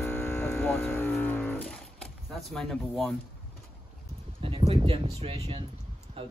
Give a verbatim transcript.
of water. That's my number one. And a quick demonstration